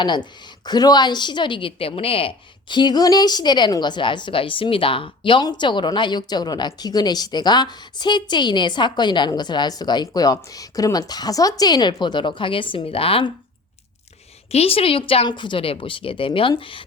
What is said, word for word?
하는 그러한 시절이기 때문에 기근의 시대라는 것을 알 수가 있습니다. 영적으로나 육적으로나 기근의 시대가 셋째 인의 사건이라는 것을 알 수가 있고요. 그러면 다섯째 인을 보도록 하겠습니다. 계시록 육 장 구 절에 보시게 되면